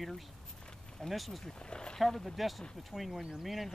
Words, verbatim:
meters, and this was to cover the distance between when you're mean and